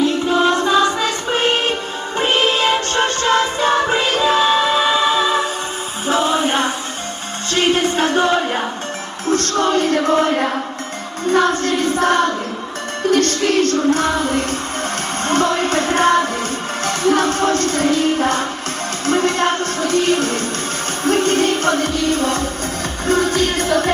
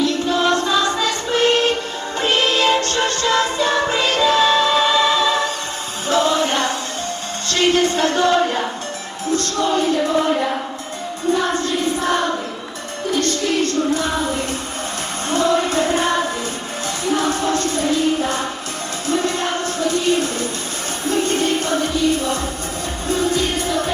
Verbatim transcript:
Вчительська доля, у школі неволя, нас вже дістали книжки й журнали, нові прегради, нам хочеться літа, ми би також хотіли, ми кидали понеділок,